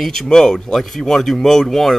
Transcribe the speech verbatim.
each mode. Like if you want to do mode one,